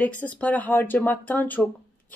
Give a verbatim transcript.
gereksiz para harcamaktan çok